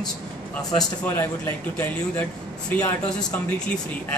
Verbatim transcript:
Uh, first of all, I would like to tell you that FreeRTOS is completely free.